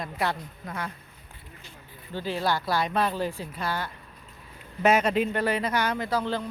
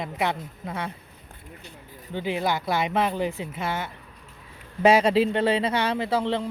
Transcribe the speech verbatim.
เหมือนกันนะคะดูดิหลากหลายมากเลยสินค้าแบกกระดินไปเลยนะคะไม่ต้องเรื่อง